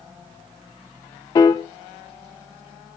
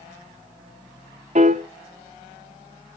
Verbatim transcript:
(no speech)